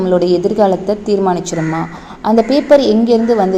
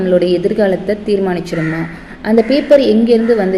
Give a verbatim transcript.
நம்மளுடைய எதிர்காலத்தை தீர்மானிச்சிடுமா? அந்த பேப்பர் எங்கேருந்து வந்து